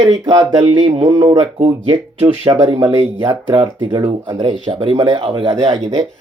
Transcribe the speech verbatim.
ಅಮೆರಿಕಾದಲ್ಲಿ ಮುನ್ನೂರಕ್ಕೂ ಹೆಚ್ಚು ಶಬರಿಮಲೆ ಯಾತ್ರಾರ್ಥಿಗಳು, ಅಂದರೆ ಶಬರಿಮಲೆ ಅವ್ರಿಗೆ ಅದೇ ಆಗಿದೆ,